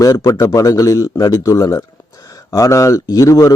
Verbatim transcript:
மேற்பட்ட படங்களில் நடித்துள்ளனர். ஆனால் இருவரும்